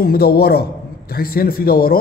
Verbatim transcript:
مدوره، تحس هنا في دوران